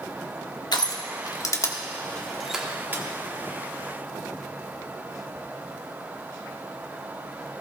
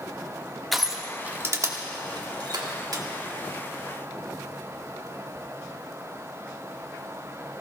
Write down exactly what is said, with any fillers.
(no speech)